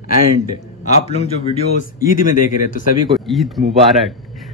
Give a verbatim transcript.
And आप लोग जो वीडियोस ईद में देख रहे हैं तो सभी को ईद मुबारक।